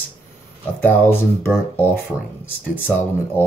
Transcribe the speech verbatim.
A thousand burnt offerings did Solomon offer.